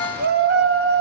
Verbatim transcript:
(no speech)